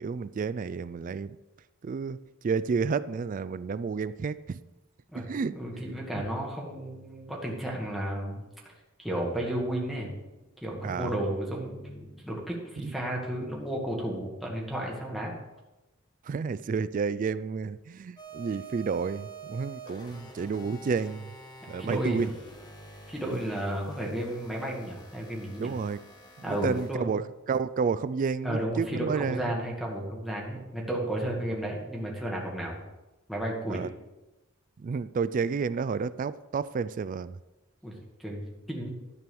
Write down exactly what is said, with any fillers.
Kiểu, mình chơi cái này mình lại cứ chơi chưa hết nữa là mình đã mua game khác. Ừ, ừ, thì với cả nó không có tình trạng là kiểu pay to win này, kiểu các mua À, đồ giống đột kích FIFA thứ nó mua cầu thủ toàn điện thoại sao đá. hồi xưa chơi game ờ, cái gì phi đội cũng chạy đua vũ trang, uh, Phi Pay to đội, Win. phi đội là có phải game máy bay không nhỉ hay game gì nhỉ? Đúng rồi, À cái ừ, đúng tên cao rồi. bồi cao cao bồi không gian Ờ lúc đúng rồi, trước phi nó đội mới không ra. gian hay cao một không gian ấy. Nên tôi cũng có chơi cái game đấy nhưng mà chưa làm được nào. Máy bay cùi. Ờ, tôi chơi cái game đó hồi đó top top fan server. Ui, chơi kinh.